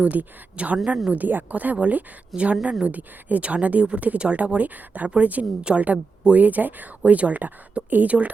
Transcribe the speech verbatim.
নদী, ঝর্ণার নদী, এক কথায় বলে ঝর্ণার নদী। এই ঝর্ণা দিয়ে উপর থেকে জলটা পড়ে, তারপরে যে জলটা বয়ে যায় ওই জলটা, তো এই জলটা